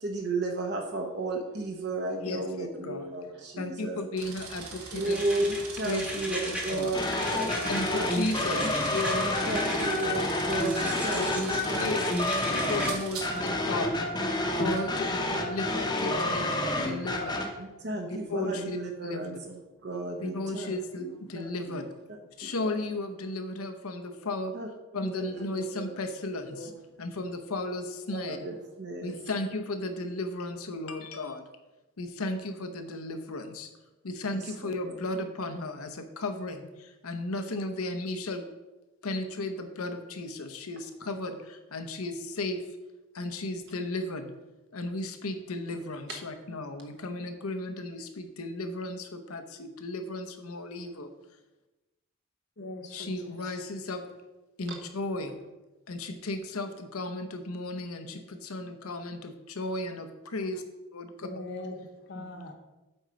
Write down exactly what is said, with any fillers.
to deliver her from all evil right yes, now. Yes, God. Thank you for being her advocate. Thank you, Lord. Thank you, Thank you for her deliverance, God. Behold, she is delivered. Surely you have delivered her from the foul, from the noisome pestilence, and from the fowler's snare. We thank you for the deliverance, O Lord God. We thank you for the deliverance. We thank you for your blood upon her as a covering, and nothing of the enemy shall penetrate the blood of Jesus. She is covered, and she is safe, and she is delivered. And we speak deliverance right now. We come in agreement and we speak deliverance for Patsy, deliverance from all evil. Yes, she rises up in joy, and she takes off the garment of mourning, and she puts on a garment of joy and of praise, Lord God. Yes, God.